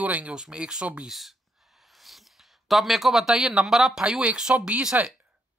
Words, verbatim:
रहेंगे उसमें एक सौ बीस। तो अब मेरे को बताइए नंबर ऑफ फाइव एक सौ बीस है